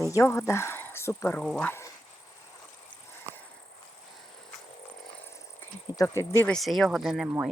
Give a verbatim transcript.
Ягода суперова. І так, як дивишся, ягоди немає.